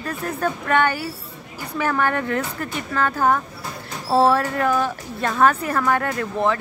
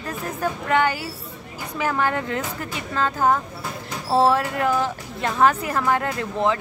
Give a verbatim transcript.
This is the price. इसमें हमारा risk कितना था और यहाँ से हमारा रिवॉर्ड